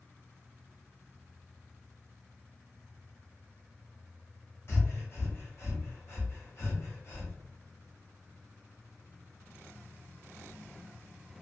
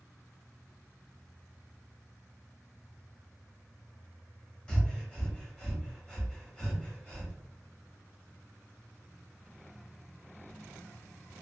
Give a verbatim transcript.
(no speech)